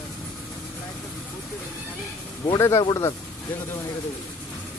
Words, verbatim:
बोर्डे तक बोर्डे तक देखो देखो